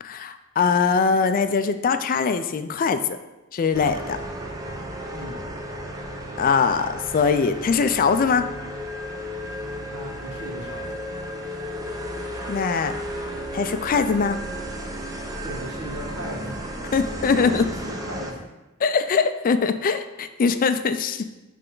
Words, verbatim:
呃，那就是刀叉类型、筷子之类的啊，所以它是勺子吗？它不是一个勺子，那它是筷子吗？这个是一个筷子，这个是筷子。你说的是？